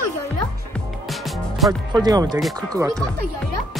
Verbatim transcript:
열려? 펄, 폴딩하면 되게 클 것 같아. 이것도 열려?